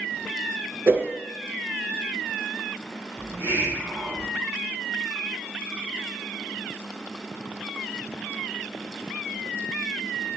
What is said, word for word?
(no speech)